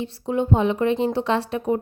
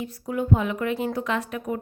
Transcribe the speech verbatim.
টিপসগুলো ফলো করে কিন্তু কাজটা করতে